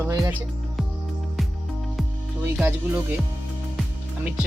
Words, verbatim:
হয়ে গেছে। তো এই গাছগুলোকে আমি